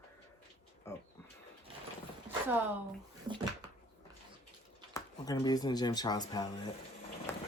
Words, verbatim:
Oh. So. We're going to be using the James Charles palette.